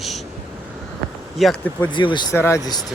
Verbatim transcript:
Як ти поділишся радістю?